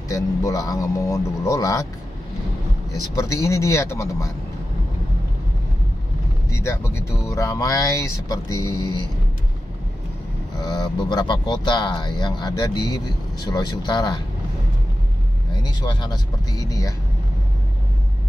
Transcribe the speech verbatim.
ten bola anga mongondo lolak. Ya seperti ini dia teman-teman. Tidak begitu ramai seperti uh, beberapa kota yang ada di Sulawesi Utara. Nah ini suasana seperti ini ya.